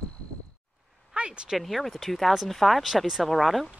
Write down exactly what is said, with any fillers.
Hi, it's Jen here with a two thousand five Chevy Silverado.